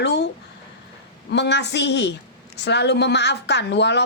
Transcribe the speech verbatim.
selalu mengasihi, selalu memaafkan walaupun